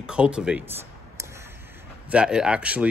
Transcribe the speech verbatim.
cultivates, that it actually